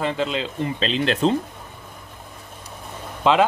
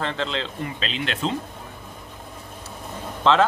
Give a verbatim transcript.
a meterle un pelín de zoom para